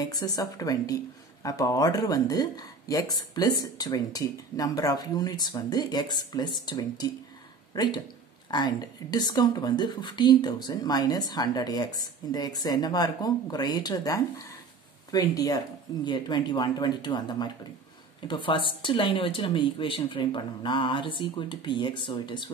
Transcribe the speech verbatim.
excess of twenty. அப்போ order வந்து x plus twenty. Number of units வந்து x plus twenty. Right? And discount வந்து fifteen thousand minus one hundred x. இந்த x என்னவா இருக்கும்? Greater than twenty. இங்கே twenty-one, twenty-two அந்த மாதிரி புரியும். இப்போ first line வச்சு நம்ம equation frame பண்ணோம்னா r is equal to px, so it is